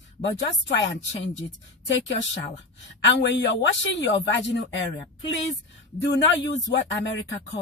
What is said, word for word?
but just try and change it. Take your shower. And when you're washing your vaginal area, please do not use what America calls